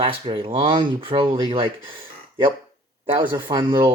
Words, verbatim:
last very long. You probably like, yep, that was a fun little